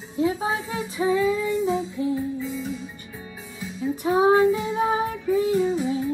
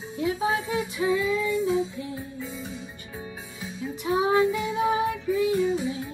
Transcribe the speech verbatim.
If I could turn the page and time did I rearrange